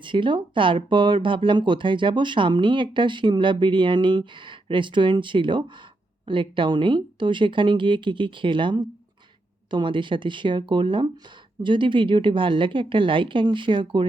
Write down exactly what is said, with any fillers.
ছিল। তারপর ভাবলাম কোথায় যাব, সামনেই একটা সিমলা বিরিয়ানি রেস্টুরেন্ট ছিল লেক টাউনেই, তো সেখানে গিয়ে কী কী খেলাম তোমাদের সাথে শেয়ার করলাম। যদি ভিডিওটি ভালো লাগে একটা লাইক অ্যান্ড শেয়ার করে